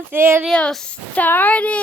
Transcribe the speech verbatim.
Video started.